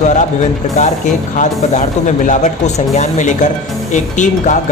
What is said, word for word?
द्वारा विभिन्न प्रकार के खाद्य पदार्थों में मिलावट को संज्ञान में लेकर एक टीम का